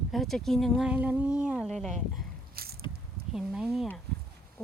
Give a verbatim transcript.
แล้วจะกินยังไงแล้วเนี่ยเลยแหละเห็นไหมเนี่ย